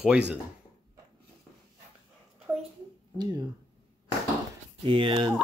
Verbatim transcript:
Poison. Poison? Yeah. And